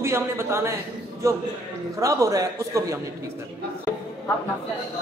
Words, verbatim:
भी हमने बताना है, जो खराब हो रहा है उसको भी हमने ठीक करना है।